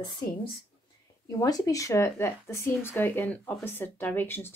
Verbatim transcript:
the seams, you want to be sure that the seams go in opposite directions